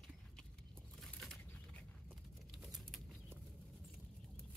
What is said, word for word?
(no speech)